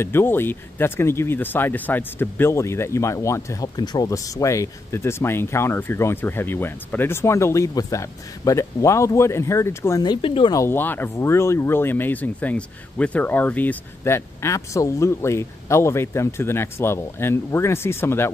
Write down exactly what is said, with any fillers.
The dually, that's going to give you the side-to-side stability that you might want to help control the sway that this might encounter if you're going through heavy winds. But I just wanted to lead with that. But Wildwood and Heritage Glen, they've been doing a lot of really, really amazing things with their R Vs that absolutely elevate them to the next level. And we're going to see some of that